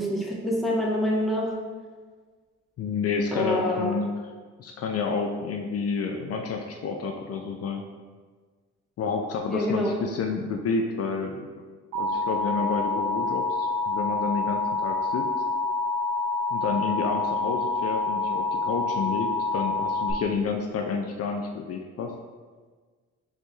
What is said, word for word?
nicht Fitness sein, meiner Meinung nach. Nee, es kann ja auch ein, Ähm, es kann ja auch irgendwie Mannschaftssportart oder so sein. Aber Hauptsache, ja, dass man sich ein genau. bisschen bewegt, weil, also ich glaube, wir haben ja beide Bürojobs. Und wenn man dann den ganzen Tag sitzt und dann irgendwie abends nach Hause fährt und sich auf die Couch hinlegt, dann hast du dich ja den ganzen Tag eigentlich gar nicht bewegt fast.